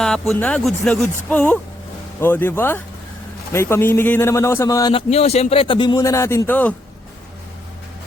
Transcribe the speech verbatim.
Hapon na, goods na goods po. O, diba? May pamimigay na naman ako sa mga anak nyo. Siyempre, tabi muna natin to.